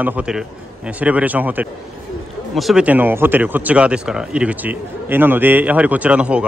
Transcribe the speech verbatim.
のホテル、セレブレーションホテル、もうすべてのホテルこっち側ですから、入り口。えー、なので、やはりこちらの方が